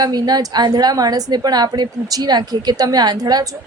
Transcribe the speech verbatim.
વિના જ આંધળા માણસને પણ આપણે પૂછી નાખીએ કે તમે આંધળા છો,